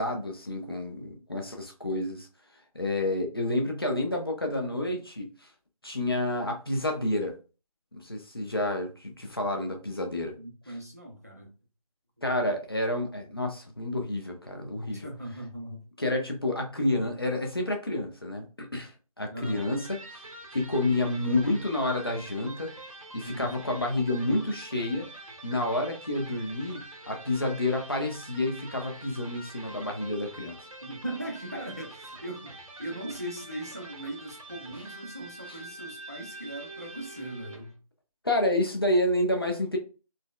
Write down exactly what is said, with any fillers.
assim com, com essas coisas. É, eu lembro que além da Boca da Noite, tinha a Pisadeira. Não sei se já te, te falaram da Pisadeira. Não conheço não, cara. Cara, era um... é, nossa, lindo horrível, cara, horrível. Que era tipo a criança, era, é sempre a criança, né? A criança que comia muito na hora da janta e ficava com a barriga muito cheia. Na hora que ia dormir, a pisadeira aparecia e ficava pisando em cima da barriga da criança. Cara, eu, eu não sei se isso são lendas comuns ou são só coisas que seus pais criaram pra você, velho. Cara, isso daí é lenda mais inte-